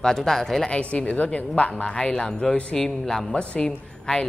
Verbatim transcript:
Và chúng ta đã thấy là eSIM để giúp những bạn mà hay làm rơi sim, làm mất sim hay